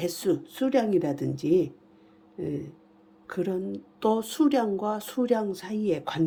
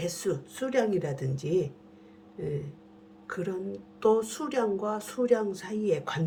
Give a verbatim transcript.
개수, 수량이라든지 그런 또 수량과 수량 사이의 관계